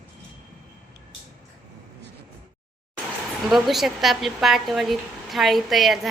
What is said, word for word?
बघू शकता आपली पाटवडी थाळी तयार झाली.